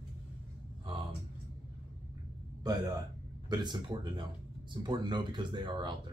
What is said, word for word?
Um, but, uh, but it's important to know. It's important to know because they are out there.